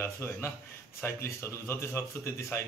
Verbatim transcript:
छु हैन साइक्लिस्टहरु जति सक्छु त्यति साइकल